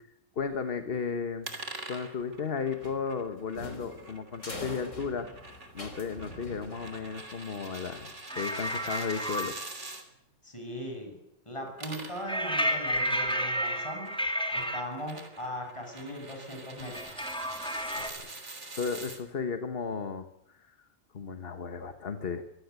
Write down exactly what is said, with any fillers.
Cuéntame, eh, cuando estuviste ahí por volando, como cuántos pies de altura, no te, no te dijeron más o menos como a la qué distancia estabas del suelo. Sí, la punta de donde lanzamos, estábamos a casi mil doscientos metros. Eso, eso sería como, como en agua, es bastante.